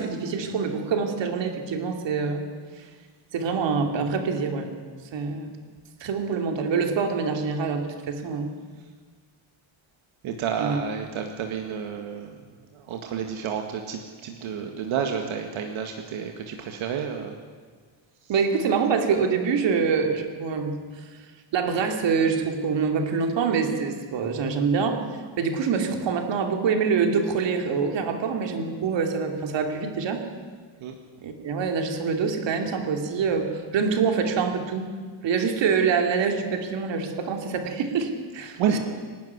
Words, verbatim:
C'est difficile, je trouve, mais pour commencer ta journée, effectivement, c'est euh, c'est vraiment un, un vrai plaisir. Ouais. C'est c'est très bon pour le mental. Mais le sport, de manière générale, hein, de toute façon. Hein. Et Mm. t'as, et t'as- t'avais une, euh, entre les différentes types, types de, de nage, t'as, t'as une nage que, t'es- que tu préférais euh Bah écoute, c'est marrant parce qu'au début, je, je- bon, la brasse, euh, je trouve qu'on va plus lentement, mais c'est, c'est- bon, j'a- j'aime bien. Mais du coup, je me surprends maintenant à beaucoup aimer le dos crawler. Euh, Aucun rapport, mais j'aime beaucoup, euh, ça va, enfin, ça va plus vite déjà. Hmm. Et ouais, nager sur le dos, c'est quand même sympa aussi. Euh, j'aime tout en fait, je fais un peu de tout. Il y a juste euh, la, la nage du papillon, là, je sais pas comment ça s'appelle.